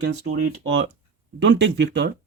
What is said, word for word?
can store it, or don't take vector.